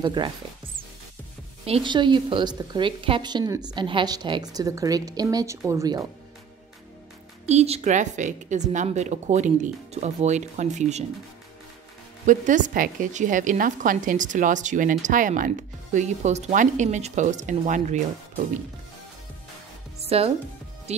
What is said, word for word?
the graphics. Make sure you post the correct captions and hashtags to the correct image or reel. Each graphic is numbered accordingly to avoid confusion. With this package, you have enough content to last you an entire month, where you post one image post and one reel per week. So,